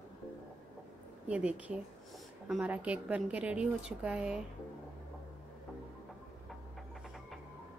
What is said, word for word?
ये देखिए हमारा केक बन के रेडी हो चुका है।